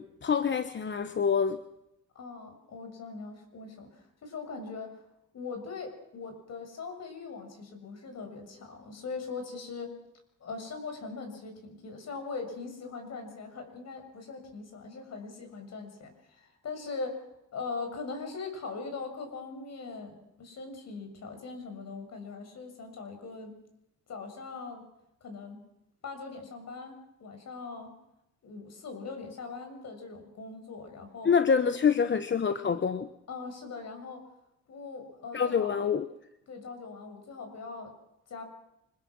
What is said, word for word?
抛开钱来说，啊，我知道你要说为什么，就是我感觉我对我的消费欲望其实不是特别强，所以说其实呃生活成本其实挺低的。虽然我也挺喜欢赚钱，很应该不是挺喜欢，是很喜欢赚钱，但是呃可能还是考虑到各方面身体条件什么的，我感觉还是想找一个早上可能八九点上班，晚上五四五六点下班的这种工作，然后。那真的确实很适合考公，嗯，是的，然后不，呃，朝九晚最好，五。对，朝九晚五，最好不要加